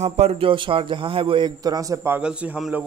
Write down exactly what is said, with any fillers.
यहाँ पर जो शारजहाँ है वो एक तरह से पागल सी हम लोग